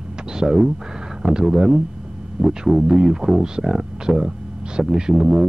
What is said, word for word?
So, until then, which will be, of course, at uh, seven-ish in the morning,